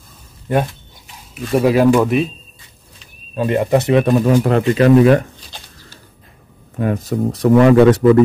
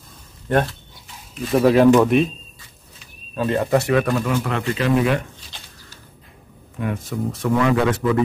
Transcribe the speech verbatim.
Ya, itu bagian bodi. Yang di atas juga teman-teman perhatikan juga. Nah, sem semua garis bodi